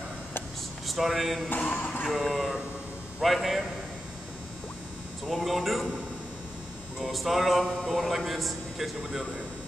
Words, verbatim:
Start in your right hand. So what we're gonna do, we're gonna start it off going like this and catch it with the other hand.